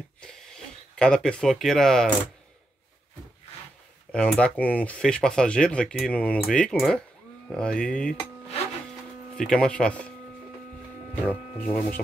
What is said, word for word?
cada pessoa queira andar com seis passageiros aqui no, no veículo, né? Aí fica mais fácil. Não, não vai mostrar.